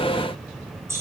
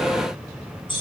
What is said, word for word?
(no speech)